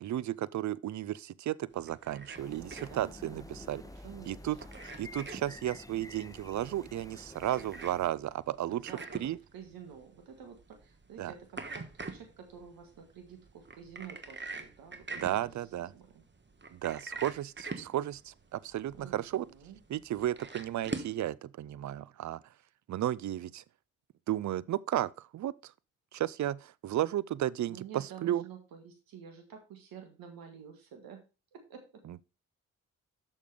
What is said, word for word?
люди, которые университеты позаканчивали и диссертации написали. И тут, и тут сейчас я свои деньги вложу, и они сразу в два раза, а, по- а лучше в Да, три. в казино. Вот это вот, про- знаете, Да, это как, как тот человек, который у вас на кредитку в казино положил, да, вот это да, то же да, да. самое. Да, схожесть, схожесть абсолютно хорошо. Вот Мгм. видите, вы это понимаете, и я это понимаю. А многие ведь думают, ну как, вот сейчас я вложу туда деньги, Мне посплю. должно повезти, я же так усердно молился, да?